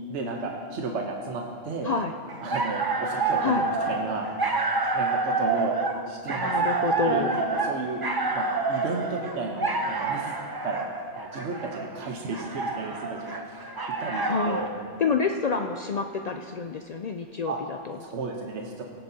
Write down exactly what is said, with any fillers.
でなんか広場に集まって、はい、あのお酒を飲むみたいな、はい、ことをしてます。なるほど。そういう、まあ、イベントみたいなのを自ら自分たちで開催してみたいな人たちがいたりして、はい、でもレストランも閉まってたりするんですよね、日曜日だと。そうですね、レストラン